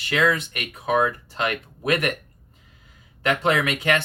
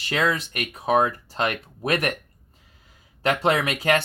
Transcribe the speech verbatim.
shares a card type with it. That player may cast